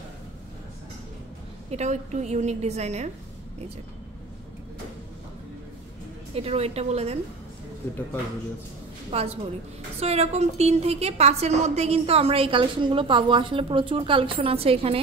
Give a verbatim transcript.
এটাও একটু ইউনিক ডিজাইনের। এই যে এটার ওয়েটটা বলে দেন। এটা পাঁচ ভরি আছে, পাঁচ ভরি। সো এরকম তিন থেকে পাঁচের মধ্যে কিন্তু আমরা এই কালেকশনগুলো পাবো। আসলে প্রচুর কালেকশন আছে এখানে।